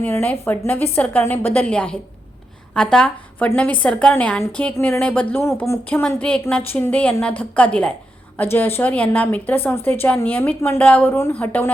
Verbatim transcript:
निर्णय फडणवीस सरकारने बदलले आहेत. आता फडणवीस सरकारने आणखी एक निर्णय बदलून उपमुख्यमंत्री एकनाथ शिंदे यांना धक्का दिलाय. अजय अशर यांना मित्रसंस्थेच्या नियमित मंडळावरून हटवण्यात